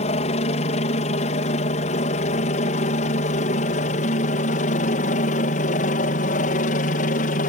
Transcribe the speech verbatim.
(no speech)